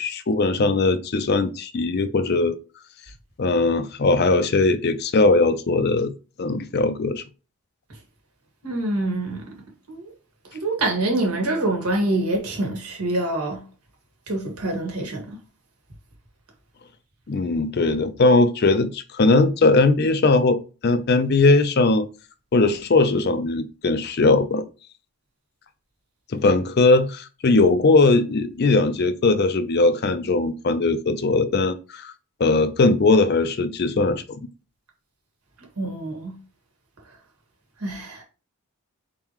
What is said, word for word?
书本上的计算题或者，嗯，哦，还有一些 Excel 要做的，嗯，表格什么。嗯，我感觉你们这种专业也挺需要，就是 presentation 的。嗯，对的，但我觉得可能在 M B A 上或 M MBA 上或者硕士上面更需要吧。这本科就有过一一两节课，它是比较看重团队合作的，但呃，更多的还是计算上。哦，